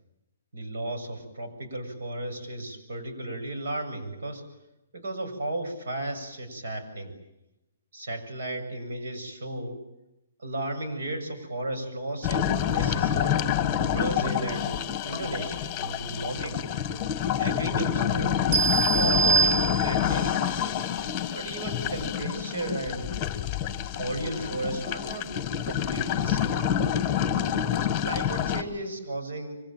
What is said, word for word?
The loss of tropical forest is particularly alarming because because of how fast it's happening. Satellite images show alarming rates of forest loss in Brazil and Ecuador. Shocking. I agree with you. Wildlife conflicts and even temperature and audience forest are not easy to manage. Climate change is causing